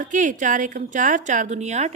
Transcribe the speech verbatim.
के चार एकम चार, चार दूनी आठ,